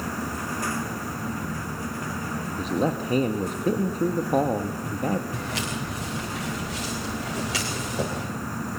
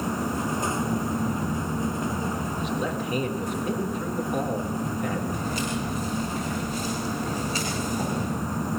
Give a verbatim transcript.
His left hand was fitting through the palm and back.